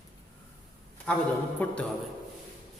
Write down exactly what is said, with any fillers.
আবেদন করতে হবে।